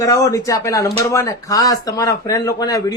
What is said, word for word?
કરાવો નીચે આપેલા નંબરમાં, ને ખાસ તમારા ફ્રેન્ડ લોકોને વિડીયો